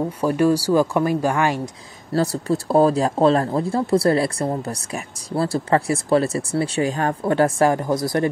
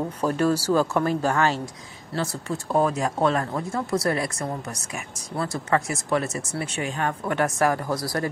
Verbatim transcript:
for those who are coming behind, not to put all their all and all. You don't put all your eggs in one basket. You want to practice politics, make sure you have other side hustles, other